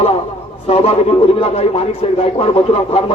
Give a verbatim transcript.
सहभागी उर्मिला गाई माणिक शेठ गायकवाड मथुराम खान